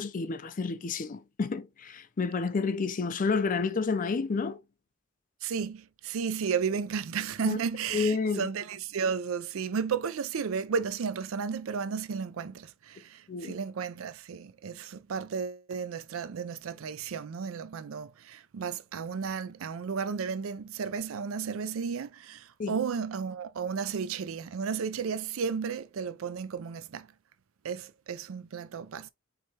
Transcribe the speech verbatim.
y me parece riquísimo. Me parece riquísimo. Son los granitos de maíz, ¿no? Sí, sí, sí, a mí me encanta. Ah, qué bien. Son deliciosos, sí. Muy pocos los sirven. Bueno, sí, en restaurantes peruanos sí lo encuentras. Sí lo encuentras, sí. Es parte de nuestra, de nuestra tradición, ¿no? En lo- cuando vas a una, a un lugar donde venden cerveza, a una cervecería Sí, o a, un- a una cevichería. En una cevichería siempre te lo ponen como un snack. Es, es un plato básico.